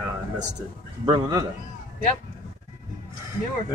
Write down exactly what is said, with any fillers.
I missed it. Berlinetta. Yep. Newer.